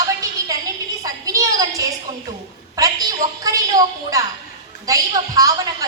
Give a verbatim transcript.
కాబట్టి వీటన్నింటినీ సద్వినియోగం చేసుకుంటూ ప్రతి ఒక్కరిలో కూడా దైవ భావన